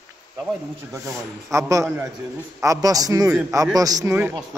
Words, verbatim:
Давай лучше договаривайся. Обо... Обоснуй, обоснуй,